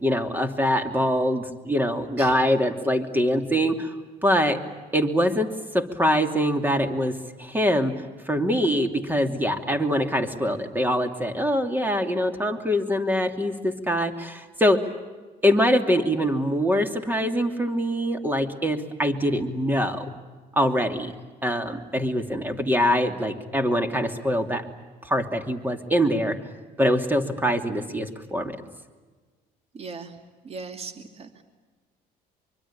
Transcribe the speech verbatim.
you know, a fat, bald, you know, guy that's, like, dancing, but it wasn't surprising that it was him for me because, yeah, everyone had kinda spoiled it. They all had said, "Oh, yeah, you know, Tom Cruise is in that, he's this guy." So, it might have been even more surprising for me, like, if I didn't know already, um, that he was in there, but, yeah, I like, everyone had kinda spoiled that part that he was in there, but it was still surprising to see his performance. Yeah. Yeah, I see that.